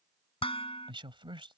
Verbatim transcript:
I shall first